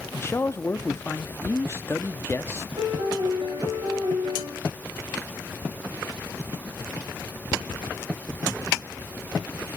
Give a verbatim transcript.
In Shaw's work, we find few studied guests.